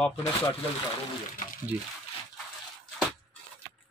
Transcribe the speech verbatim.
आपको next article दिखा रहा हूँ जी।